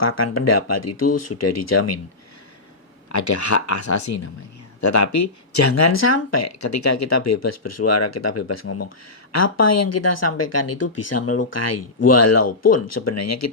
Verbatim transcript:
mengungkapkan pendapat itu sudah dijamin. Ada hak asasi namanya. Tetapi jangan sampai ketika kita bebas bersuara, kita bebas ngomong, apa yang kita sampaikan itu bisa melukai. Walaupun sebenarnya kita